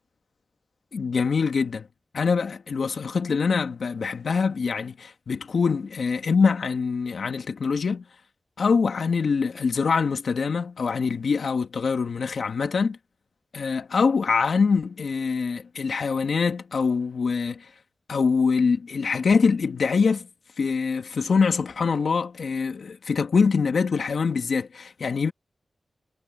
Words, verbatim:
جميل جدا. انا بقى الوثائقيات اللي انا ب- بحبها يعني بتكون آه، اما عن عن التكنولوجيا، او عن ال- الزراعه المستدامه، او عن البيئه والتغير المناخي عامه، آه، او عن آه، الحيوانات، او آه، او ال- الحاجات الابداعيه في في صنع سبحان الله، آه، في تكوين النبات والحيوان بالذات يعني.